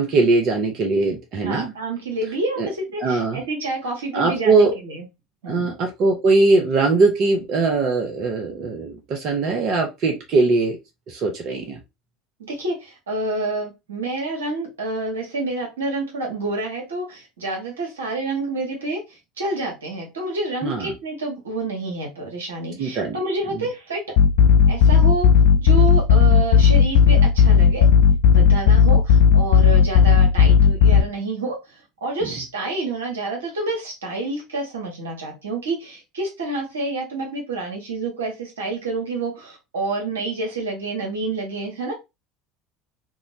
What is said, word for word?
के लिए जाने के लिए, है ना? हाँ, काम के लिए भी या अ बस ऐसे अ, ऐसे ही चाय-कॉफ़ी पे भी आपको जाने के लिए? अ, हाँ। आपको कोई रंग की अ अ अ, पसंद है या फिट के लिए सोच रही हैं? देखिए अ, मेरा रंग अ, वैसे मेरा अपना रंग थोड़ा गोरा है तो ज़्यादातर सारे रंग मेरे पे चल जाते हैं। तो मुझे रंग की हाँ, इतनी तो वो नहीं है परेशानी। चिंता पर नहीं। मुझे होता हुँ, है फिट ऐसा हो जो अ, शरीर पे अच्छा लगे, भद्दा ना हो और ज़्यादा टाइट वगैरह नहीं हो और जो हुँ, स्टाइल हो ना ज़्यादातर तो मैं स्टाइल का समझना चाहती हूँ कि किस तरह से या तो मैं अपनी पुरानी चीज़ों को ऐसे स्टाइल करूँ कि वो और नई जैसे लगे, नवीन लगे, है ना?